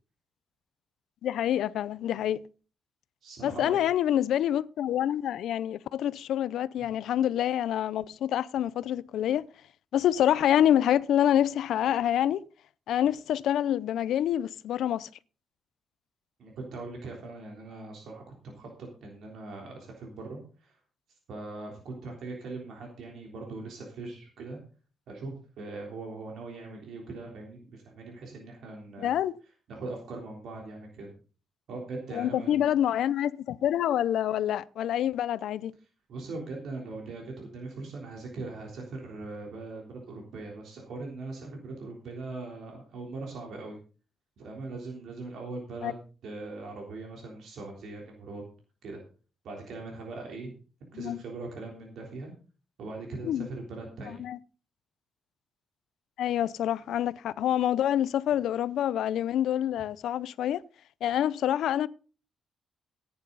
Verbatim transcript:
دي حقيقة فعلا، دي حقيقة. بس انا الصراحة. يعني بالنسبة لي، بص هو انا يعني فترة الشغل دلوقتي يعني الحمد لله انا مبسوطة احسن من فترة الكلية. بس بصراحة يعني من الحاجات اللي انا نفسي احققها يعني، انا نفسي اشتغل بمجالي بس برا مصر. أنا كنت هقول لك كده فعلا، يعني انا الصراحة كنت مخطط ان انا اسافر بره. ف- فكنت محتاج اتكلم مع حد يعني برضه لسه فريش وكده، اشوف آه، هو هو ناوي يعمل ايه وكده، فاهمني بيفهمني بحيث ان احنا ن- بجد؟ ناخد افكار من بعض يعني كده. اه بجد طب يعني انت في انا. بلد معينة عايز تسافرها ولا ولا ولا اي بلد عادي؟ بص هو بجد انا لو ليا جت قدامي فرصه انا هذاكر هسافر آه، ب- بلد اوروبيه، بس حوار ان انا اسافر بلد اوروبيه ده اول مره صعب قوي. فاهمة، لازم لازم الاول بلد آه، عربيه مثلا السعوديه الامارات كده، بعد كده منها بقى ايه نكتسب خبره وكلام من ده فيها، وبعد كده نسافر بلد تانية. فاهمة. ايوه الصراحه عندك حق، هو موضوع السفر لاوروبا بقى اليومين دول آه، صعب شويه. يعني انا بصراحه انا